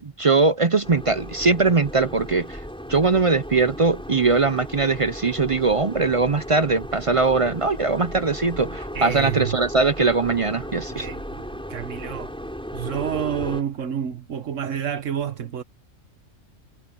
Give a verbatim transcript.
Yo, esto es mental, siempre es mental porque yo cuando me despierto y veo la máquina de ejercicio digo, hombre, lo hago más tarde, pasa la hora. No, yo lo hago más tardecito, pasan las tres Eh, horas, sabes que lo hago mañana y así. eh, Camilo, yo con un poco más de edad que vos te puedo